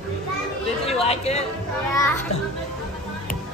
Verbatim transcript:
Did you like it? Yeah.